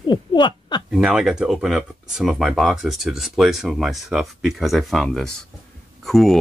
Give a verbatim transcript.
What? Now I got to open up some of my boxes to display some of my stuff because I found this cool